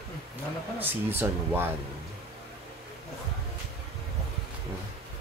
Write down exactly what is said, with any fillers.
Season one.